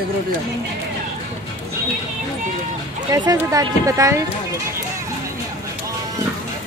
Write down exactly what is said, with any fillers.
कैसा सिद्धार्थ जी बताएं।